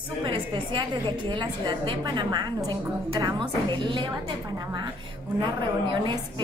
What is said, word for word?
Súper especial desde aquí de la ciudad de Panamá. Nos encontramos en el Lévate Panamá, una reunión especial.